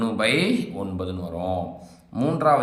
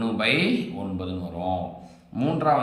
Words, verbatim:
மூணு பை ஒன்பதுன்னு வரும். மூன்றாவது